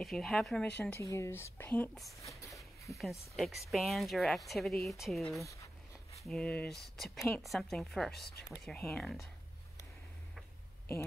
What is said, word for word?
If you have permission to use paints, you can expand your activity to use to paint something first with your hand.